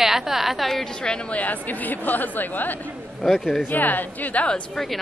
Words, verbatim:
I thought I thought you were just randomly asking people. I was like, what? Okay. So. Yeah, dude, that was freaking